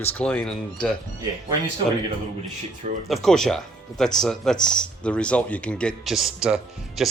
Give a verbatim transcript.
was clean and uh, yeah. Well, you still um, got to get a little bit of shit through it. Of course, you are. But that's uh, that's the result you can get just uh, just.